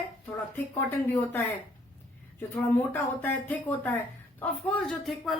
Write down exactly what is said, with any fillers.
थोड़ा thick cotton भी होता है, जो थोड़ा मोटा होता है, थिक होता है। तो ऑफकोर्स जो थिक वाला